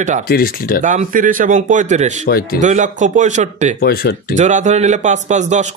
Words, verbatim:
litre তিরিশ litre দাম তিরিশ এবং পঁয়ত্রিশ দুই লক্ষ পঁয়ষট্টি পঁয়ষট্টি জোড়া ধরে নিলে পাঁচ পাঁচ দশ